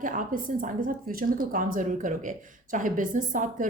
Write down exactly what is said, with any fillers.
कि आप इस इंसान के साथ फ्यूचर में कोई काम ज़रूर करोगे, चाहे बिज़नेस साथ कर